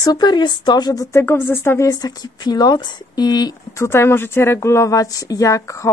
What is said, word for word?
Super jest to, że do tego w zestawie jest taki pilot i tutaj możecie regulować, jak